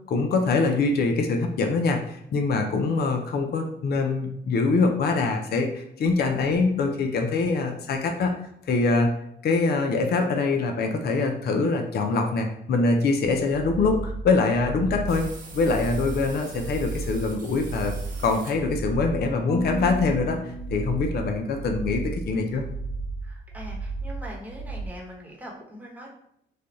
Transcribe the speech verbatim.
Cũng có thể là duy trì cái sự hấp dẫn đó nha, nhưng mà cũng, ơ, không có nên giữ bí mật quá đà sẽ khiến cho anh ấy đôi khi cảm thấy, a, xa cách đó. Thì, ờ, cái, ơ, giải pháp ở đây là bạn có thể, a, thử là chọn lọc nè, mình, à, chia sẻ sao cho đúng lúc với lại, à, đúng cách thôi, với lại, à, đôi bên á sẽ thấy được cái sự gần gũi và còn thấy được cái sự mới mẻ và muốn khám phá thêm nữa đó. Thì không biết là bạn có từng nghĩ tới cái chuyện này chưa? À, nhưng mà như thế này nè, mình nghĩ là cũng nên nói